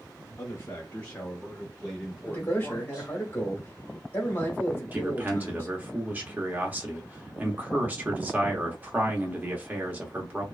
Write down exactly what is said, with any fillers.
Other factors, however, have played important But the grocer parts. had a heart of gold, ever mindful of the She repented times. of her foolish curiosity, and cursed her desire of prying into the affairs of her brother.